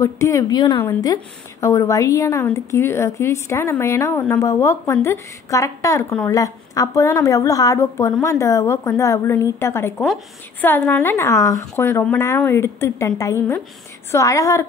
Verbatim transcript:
பட்டு எப்படியோ நான் வந்து ஒரு வழியாக நான் வந்து கிழி கிழிச்சிட்டேன். நம்ம ஏன்னா நம்ம ஒர்க் வந்து கரெக்டாக இருக்கணும்ல, அப்போ தான் நம்ம எவ்வளோ ஹார்ட் ஒர்க் போகணுமோ அந்த ஒர்க் வந்து அவ்வளோ நீட்டாக கிடைக்கும். ஸோ அதனால நான் கொஞ்சம் ரொம்ப நேரம் எடுத்துக்கிட்டேன் டைமு. ஸோ அழகாக இருக்க